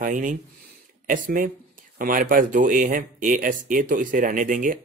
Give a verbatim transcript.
था ही नहीं। एस में हमारे पास दो ए हैं, ए एस ए, तो इसे रहने देंगे,